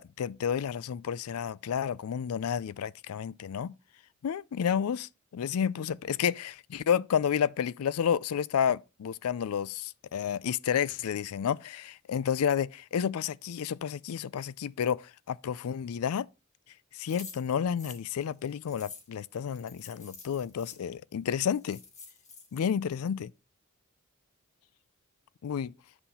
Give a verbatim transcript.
Te, te doy la razón por ese lado, claro, como un donadie prácticamente, ¿no? Mm, Mira vos, recién me puse... a pe- Es que yo cuando vi la película solo, solo estaba buscando los eh, easter eggs, le dicen, ¿no? Entonces era de, eso pasa aquí, eso pasa aquí, eso pasa aquí, pero a profundidad, cierto, no la analicé la peli como la, la estás analizando tú, entonces, eh, interesante, bien interesante. Uy.